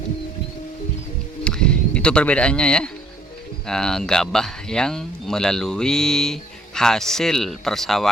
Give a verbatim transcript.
Itu perbedaannya ya. Uh, gabah yang melalui hasil persawahan